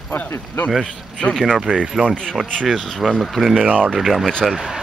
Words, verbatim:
What's this? Lunch. Yes, chicken lunch. or beef, lunch. Oh Jesus, well, I'm putting in an order there myself.